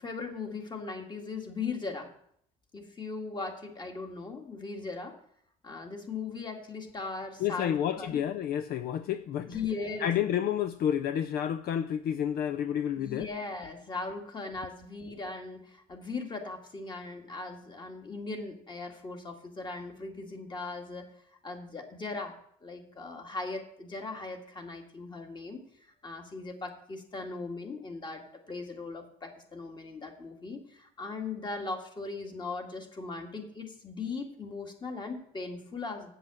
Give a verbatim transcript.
favorite movie from nineties is Veer Zara. If you watch it, I don't know Veer Zara. Uh, this movie actually stars Yes, Shah I Rukh watched it Khan. here. Yes, I watched it, but I Yes, didn't remember the story. That is Shah Rukh Khan, Preeti Zinta, everybody will be there. yes, Shah Rukh Khan as Veer and uh, Veer Pratap Singh and as an Indian Air Force officer and Preeti Zinta as uh, uh, J- Jara, like uh, Hayat Jara Hayat Khan, I think her name. Uh, she's a Pakistan woman in that plays a role of Pakistan woman in that movie, and the love story is not just romantic; it's deep, emotional, and painful as